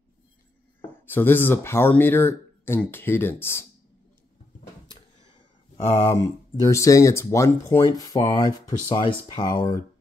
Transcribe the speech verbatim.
So this is a power meter and cadence. Um, they're saying it's one point five precise power